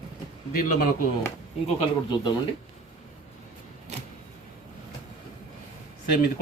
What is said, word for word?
దీనిలో మనకు ఇంకో కలర్ కూడా చూద్దామండి. సేమ్ ఇది